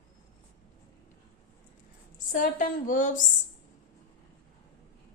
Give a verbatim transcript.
Certain verbs